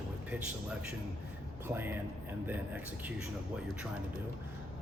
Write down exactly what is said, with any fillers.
with pitch selection, plan, and then execution of what you're trying to do.